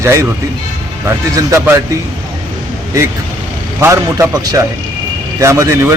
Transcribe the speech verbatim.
जाहीर होतील. भारतीय जनता पार्टी एक फार मोठा पक्ष आहे. त्यामध्ये निवड